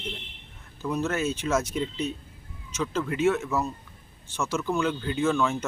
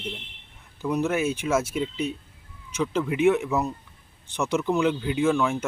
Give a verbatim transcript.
দেবেন। তো বন্ধুরা, এই ছিল আজকের একটি ছোট্ট ভিডিও এবং সতর্কমূলক ভিডিও নয়নতারা